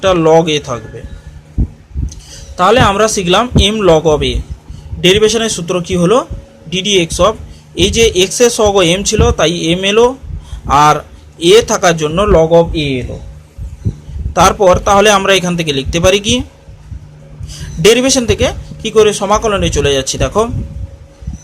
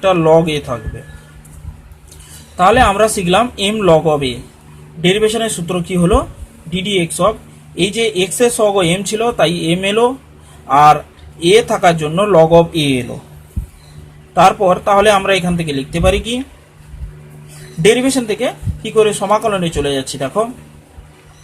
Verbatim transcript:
একটা লগ এ থাকবে। তাহলে আমরা শিখলাম এম লগ অফ এ। ডেরিভেশনের সূত্র কি হলো, ডিডি এক্স অফ, এই যে এক্স এর সহগ এম ছিল তাই এম এলো, আর এ থাকার জন্য লগ অফ এ এলো। তারপর তাহলে আমরা এখান থেকে লিখতে পারি কি, ডেরিভেশন থেকে কি করে সমাকলনে চলে যাচ্ছি, দেখো